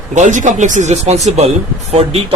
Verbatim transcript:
Golgi complex is responsible for detox